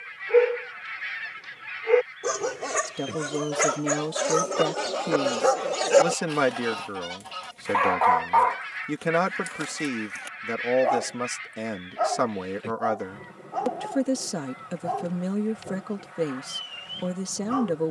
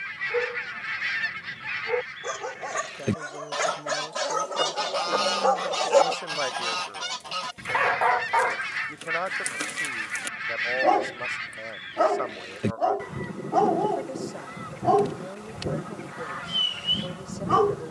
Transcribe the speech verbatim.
Double rows of narrow straight back keys. Listen, my dear girl, said D'Artagnan. You cannot but perceive that all this must end some way or other. For the sight of a familiar freckled face, or the sound of a